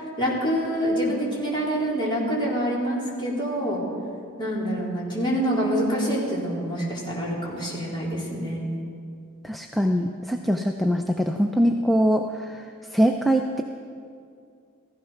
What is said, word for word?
楽、自分で決められるんで楽ではありますけど、なんだろうな、決めるのが難しいっていうのももしかしたらあるかもしれないですね。確かに、さっきおっしゃってましたけど、本当にこう、正解って